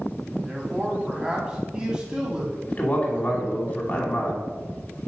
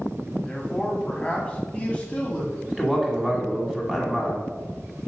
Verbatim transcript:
Therefore, perhaps he is still living. You can walk in the market alone for about a mile.